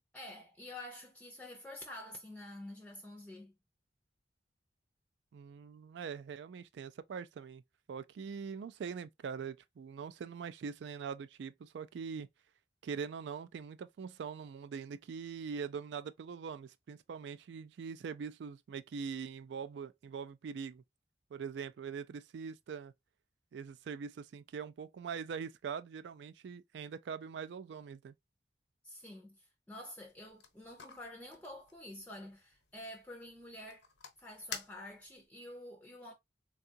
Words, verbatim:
É, e eu acho que isso é reforçado, assim, na, na geração Z. Hum, é, realmente tem essa parte também. Só que, não sei, né, cara? Tipo, não sendo machista nem nada do tipo, só que, querendo ou não, tem muita função no mundo ainda que é dominada pelos homens, principalmente de serviços meio que envolve, envolve perigo. Por exemplo, eletricista, esses serviços assim que é um pouco mais arriscado, geralmente ainda cabe mais aos homens, né? Sim. Nossa, eu não concordo nem um pouco com isso. Olha, é, por mim, mulher faz sua parte e o, e o homem